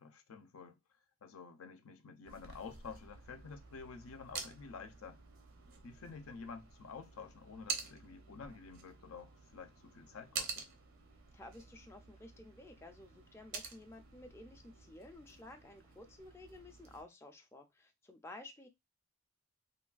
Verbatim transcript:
Das stimmt wohl. Also, wenn ich mich mit jemandem austausche, dann fällt mir das Priorisieren auch irgendwie leichter. Wie finde ich denn jemanden zum Austauschen, ohne dass es irgendwie unangenehm wirkt oder auch vielleicht zu viel Zeit kostet? Da bist du schon auf dem richtigen Weg. Also such dir am besten jemanden mit ähnlichen Zielen und schlag einen kurzen, regelmäßigen Austausch vor. Zum Beispiel